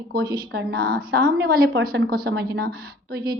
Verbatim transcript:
कोशिश करना, सामने वाले पर्सन को समझना। तो ये